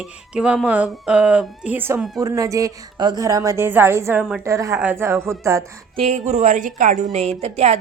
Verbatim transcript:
किंवा मग हे संपूर्ण जे घरामध्ये जाळी जळमट रा होतात ते गुरुवारी जे काढू नये तर त्या